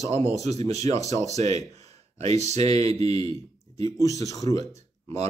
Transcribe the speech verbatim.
Almal soos die Mashiach self sê, hy sê die die oes is groot, maar